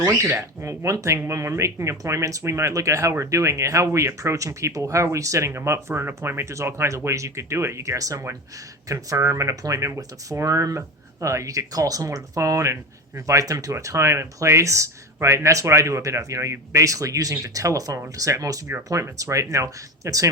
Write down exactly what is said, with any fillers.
into that. Well, one thing, when we're making appointments, we might look at how we're doing it. How are we approaching people? How are we setting them up for an appointment? There's all kinds of ways you could do it. You could have someone confirm an appointment with a form. Uh, you could call someone on the phone and invite them to a time and place, right? And that's what I do a bit of. You know, you basically using the telephone to set most of your appointments, right? Now, at the same